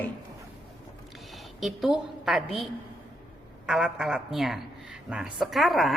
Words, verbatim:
Itu tadi alat-alatnya. Nah, sekarang